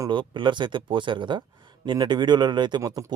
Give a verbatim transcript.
pillars అయితే పోసారు కదా, నిన్నటి వీడియోలలో అయితే మొత్తం